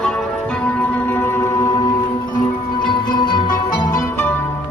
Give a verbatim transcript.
(no speech)